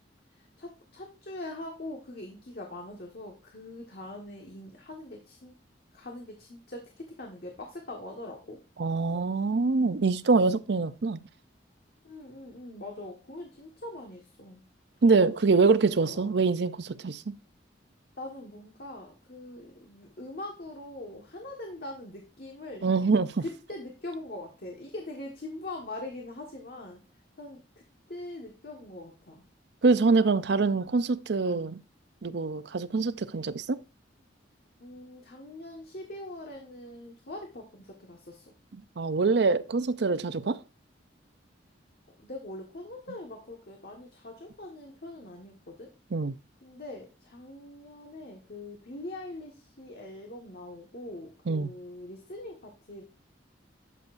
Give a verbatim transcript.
첫, 첫 주에 하고 그게 인기가 많아져서 그 다음에 인, 하는 게 진, 가는 게 진짜 티켓팅 하는 게 빡셌다고 하더라고. 아, 이 주 동안 여섯 번이나 했구나. 응, 응, 응, 맞아. 공연 진짜 많이 했어. 근데 그게 왜 그렇게 좋았어? 왜 인생 콘서트였어? 나는 뭔가 그 음악으로 하나 된다는 느낌을 음, 그때 느껴본 것 같아. 이게 되게 진부한 말이긴 하지만 난 그때 느껴본 것 같아. 그 전에 그럼 다른 콘서트, 누구 가수 콘서트 간 적 있어? 음, 작년 십이월에는 두아리파 콘서트 갔었어. 아, 원래 콘서트를 자주 가? 내가 원래 콘서트를 막 그렇게 많이 자주 가는 편은 아니었거든? 응, 근데 작년에 그 빌리 아일리시 앨범 나오고 응, 그 리스닝 파티